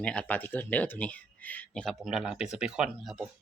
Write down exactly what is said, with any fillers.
ในอัดพาร์ติเคิลเด้อตัวนี้นี่ครับผมด้านหลังเป็นสเปคคอนนะครับผม